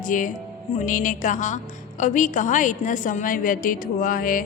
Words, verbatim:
मुनि ने कहा, अभी कहाँ इतना समय व्यतीत हुआ है,